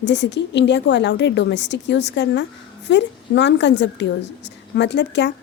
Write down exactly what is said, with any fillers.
जैसे कि इंडिया को अलाउड है डोमेस्टिक यूज़ करना, फिर नॉन कंजप्टिव यूज़, मतलब क्या